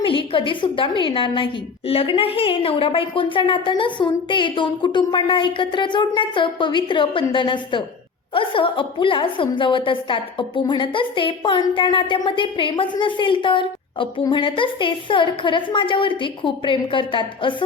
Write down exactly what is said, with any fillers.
Family कधी सुद्धा मिळणार नाही. लग्न हे नवरा बायकोंचं नातं नसून ते दोन कुटुंबांना एकत्र जोडण्याचं पवित्र बंधन असतं असं अप्पूला समजावत असतात. अप्पू म्हणत असते, पण त्या नात्यामध्ये प्रेमच नसेल तर? अप्पू म्हणत असते, सर खरंच माझ्यावरती खूप प्रेम करतात. असं